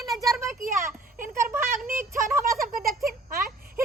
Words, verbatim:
नजर में किया इनकर भाग नीक छन हमरा सब के देखथिन हां